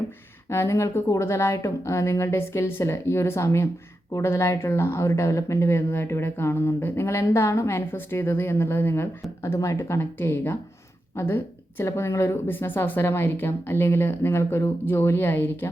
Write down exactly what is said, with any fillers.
നിങ്ങൾക്ക് കൂടുതലായിട്ടും നിങ്ങളുടെ സ്കിൽസിൽ ഈ ഒരു സമയം കൂടുതലായിട്ടുള്ള ആ ഒരു ഡെവലപ്മെൻറ്റ് വരുന്നതായിട്ട് ഇവിടെ കാണുന്നുണ്ട്. നിങ്ങൾ എന്താണ് മാനിഫെസ്റ്റ് ചെയ്തത് എന്നുള്ളത് നിങ്ങൾ അതുമായിട്ട് കണക്ട് ചെയ്യുക. അത് ചിലപ്പോൾ നിങ്ങളൊരു ബിസിനസ് അവസരമായിരിക്കാം, അല്ലെങ്കിൽ നിങ്ങൾക്കൊരു ജോലി ആയിരിക്കാം,